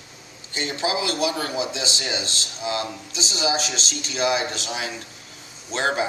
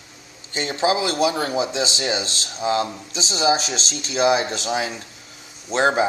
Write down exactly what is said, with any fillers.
Okay, you're probably wondering what this is. Um, this is actually a C T I designed wear bag.